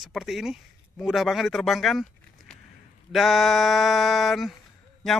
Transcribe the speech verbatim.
seperti ini, mudah banget diterbangkan dan nyampe